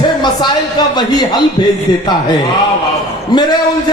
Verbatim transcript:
मसाइल का वही हल भेज देता है। मेरे उलझे